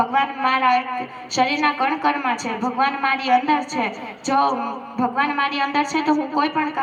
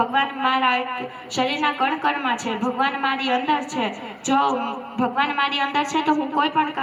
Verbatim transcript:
ભગવાન મારા શરીરના કણ કણમાં છે, ભગવાન મારી અંદર છે. જો ભગવાન મારી અંદર છે તો હું કોઈ પણ